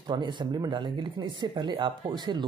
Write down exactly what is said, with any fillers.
पुरानी असेंबली में डालेंगे, लेकिन इससे पहले आपको इसे